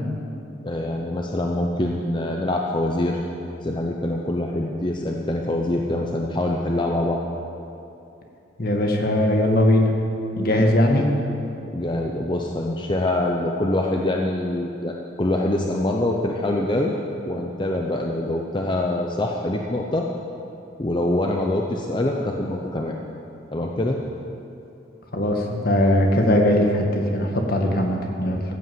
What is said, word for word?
آه، يعني مثلا ممكن آه، نلعب فوازير زي ما بنتكلم، كل واحد يسأل التاني فوازير كده مثلا نحاول نحلها مع بعض. يا باشا يلا بينا. جاهز يعني؟ يعني بص هنمشيها كل واحد يعني, يعني كل واحد يسأل مرة والتاني يحاول يجاوب، وهنتابع بقى لو جاوبتها صح ليك نقطة، ولو أنا ما جاوبتش سؤالك هتاخد نقطة كمان. تمام كده؟ خلاص آه كده جاي لي في حتتي، هحط عليك عامة. يلا.